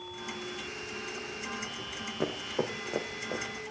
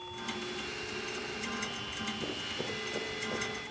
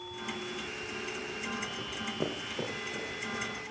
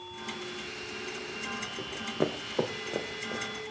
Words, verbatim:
(no speech)